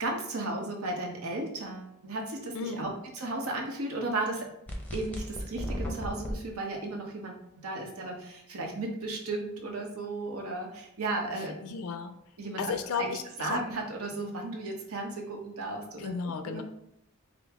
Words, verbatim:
Ganz zu Hause bei deinen Eltern? Hat sich das nicht auch Mhm. wie zu Hause angefühlt oder war das eben nicht das richtige Zuhausegefühl, weil ja immer noch jemand da ist, der dann vielleicht mitbestimmt oder so oder ja, äh, Ja, jemand also, ich das glaube, ich eigentliche ich habe Sagen hat oder so, wann du jetzt Fernsehen gucken darfst oder Genau, genau.